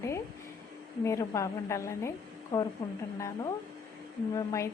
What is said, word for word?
మీరు బాగుండాలని కోరుకుంటున్నాను. మేమైతే